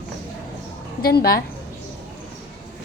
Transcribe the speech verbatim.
Diyan ba?